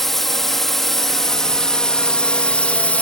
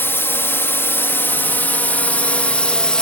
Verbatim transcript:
(no speech)